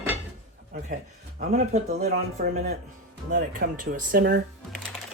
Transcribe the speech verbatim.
Okay, I'm gonna put the lid on for a minute and let it come to a simmer.